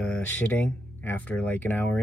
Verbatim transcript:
uh, shitting after like an hour